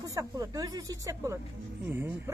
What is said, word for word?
qilsak bo'ladi, o'zingiz ichsak bo'ladi.